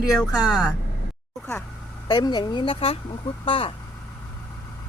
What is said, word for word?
เดียวค่ะดูค่ะเต็มอย่างนี้นะคะมังคุดป้า